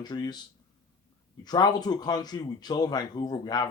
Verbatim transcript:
countries. We travel to a country, we chill in Vancouver, we have